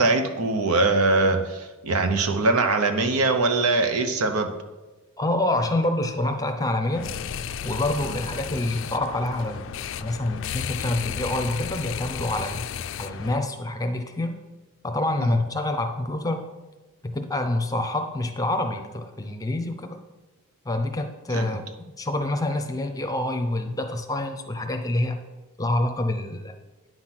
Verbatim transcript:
بتاعتكم يعني شغلانه عالميه ولا ايه السبب؟ اه اه عشان برضو الشغلانه بتاعتنا عالميه، وبرضو الحاجات اللي بتتعرف عليها على مثلا ممكن تشتغل في الاي اي وكده بيعتمدوا على على الماس والحاجات دي كتير. فطبعا لما بتشتغل على الكمبيوتر بتبقى المصطلحات مش بالعربي، بتبقى بالانجليزي وكده. فدي كانت آه، فهمت. شغل مثلا الناس اللي هي الاي اي والداتا ساينس والحاجات اللي هي لها علاقه بال